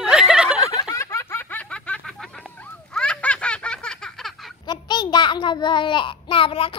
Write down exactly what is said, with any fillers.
Ketiga nggak boleh nabrak